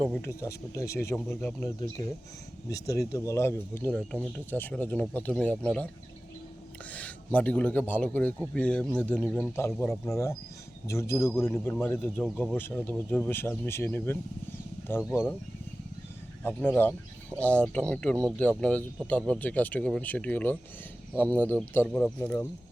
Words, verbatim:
Tomato চাষ করতে হয় সেই সম্পর্কে আপনাদেরকে বিস্তারিত বলা হবে। বন্ধুরা, টমেটো চাষ করার জন্য প্রথমেই আপনারা মাটিগুলোকে ভালো করে কুপিয়ে নেড়ে নেবেন। তারপর আপনারা ঝুরঝুরে করে নেবেন, মাটিতে গোবর সার অথবা জৈব সার মিশিয়ে নেবেন। তারপর আপনারা টমেটোর মধ্যে আপনারা তারপর যে কাজটা করবেন সেটি হলো আপনাদের তারপর আপনারা